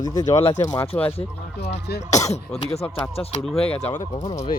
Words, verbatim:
নদীতে জল আছে, মাছও আছে, মাছও আছে। ওদিকে সব চার চাষ শুরু হয়ে গেছে, আমাদের কখন হবে?